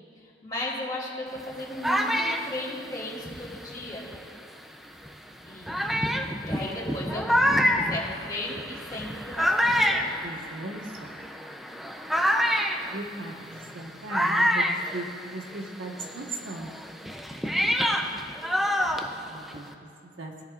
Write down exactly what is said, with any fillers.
Mas eu acho que eu estou fazendo um treino três por dia. E aí depois eu faço certo treino e sempre. Você estiver descansando. Precisasse